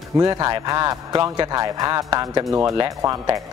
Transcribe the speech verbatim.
เมื่อถ่ายภาพกล้องจะถ่ายภาพตามจำนวนและความแตก